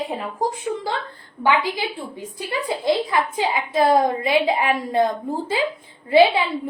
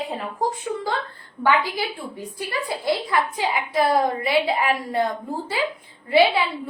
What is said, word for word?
দেখে নাও খুব সুন্দর বাটিকের টু পিস, ঠিক আছে। এই থাকছে একটা red and ব্লুতে, red and blue